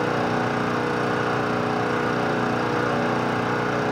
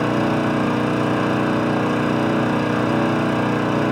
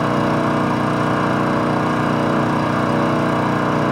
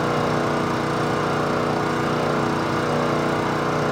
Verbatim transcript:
(no speech)